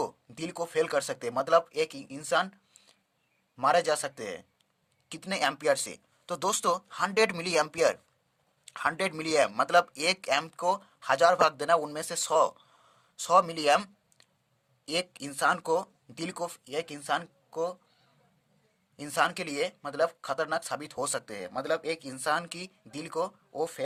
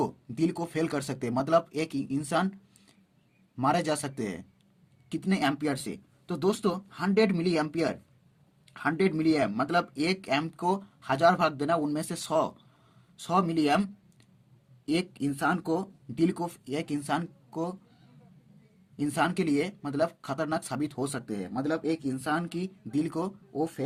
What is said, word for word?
दिल को फेल कर सकते हैं, मतलब एक इंसान मारा जा सकते हैं। कितने एम्पियर से? तो दोस्तों hundred milli ampere, hundred milli M मतलब एक एम्प को हजार भाग देना, उनमें से सौ सौ मिली एम एक इंसान को दिल को एक इंसान को इंसान के लिए मतलब खतरनाक साबित हो सकते हैं। मतलब एक इंसान की दिल को वो